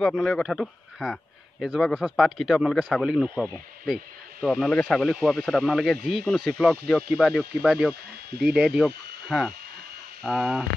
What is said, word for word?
আপোনালোকে কথাটো হা এজোপা গছৰ পাত কেতিয়াও আপোনালোকে ছাগলীক নুখুৱাব দেই তো আপোনালোকে ছাগলী খোৱাৰ পিছত আপোনালোকে যিকোনো চিফ্লক্স দিয়ক কিবা দিয়ক কিবা দিয়ক দি দে দিয়ক হা